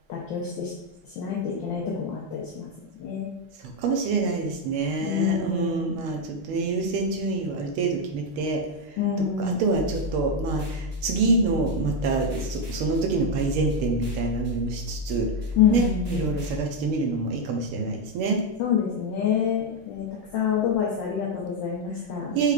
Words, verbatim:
妥協して し, しないといけないところもあったりしますよね。そうかもしれないですね、うんうん、まあちょっとね優先順位をある程度決めて、うん、とかあとはちょっとまあ次のまた そ, その時の改善点みたいなのもしつつ、うん、ねいろいろ探してみるのもいいかもしれないですね。そうですね、えー、たくさんアドバイスありがとうございました。いえ